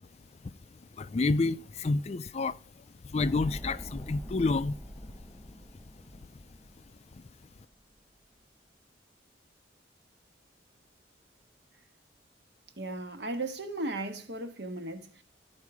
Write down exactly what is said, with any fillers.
But maybe something short so I don't start something too long. Yeah, I rested my eyes for a few minutes